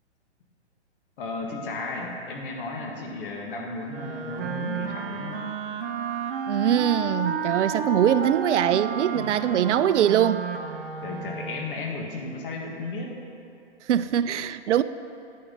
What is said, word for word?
Ờ, chị Trà ơi, em nghe nói là chị ờ, đang muốn ờ, nấu nướng thì phải đúng không? Ừm, trời ơi sao cái mũi em thính quá vậy, biết người ta chuẩn bị nấu cái gì luôn. Trời, trời em là em của chị mà sao em lại không biết? Đúng,